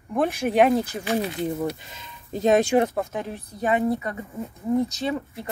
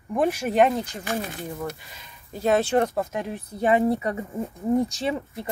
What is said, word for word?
Больше я ничего не делаю. Я еще раз повторюсь, я никак, ничем, никак